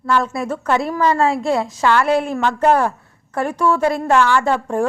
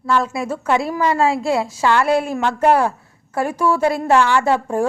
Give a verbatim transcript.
ನಾಲ್ಕನೇದು, ಕರೀಮನಿಗೆ ಶಾಲೆಯಲ್ಲಿ ಮಗ್ಗ ಕಲಿತುವುದರಿಂದ ಆದ ಪ್ರಯೋಜನ